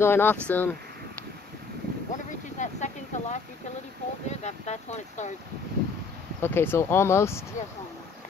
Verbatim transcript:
Going off soon. When it reaches that second to last utility pole there, that, that's when it starts. Okay, so almost? Yes, almost.